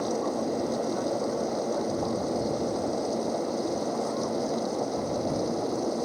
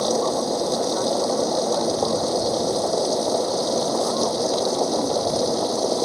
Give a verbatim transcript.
(no speech)